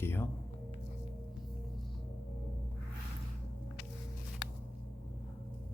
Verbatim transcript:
볼게요.